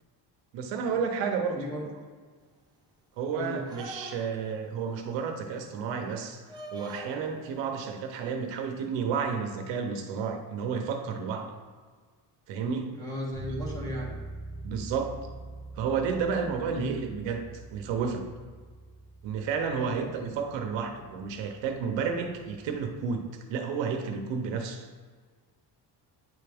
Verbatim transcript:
بس انا هقول لك حاجه ودي برضو. برضه. هو مش هو مش مجرد ذكاء اصطناعي بس، هو احيانا في بعض الشركات حاليا بتحاول تبني وعي للذكاء الاصطناعي ان هو يفكر لوحده. فاهمني؟ اه، زي البشر يعني. بالظبط. فهو ده ده بقى الموضوع اللي يقلق بجد ويخوفك، ان فعلا هو هيبدا يفكر لوحده ومش هيحتاج مبرمج يكتب له الكود، لا هو هيكتب الكود بنفسه.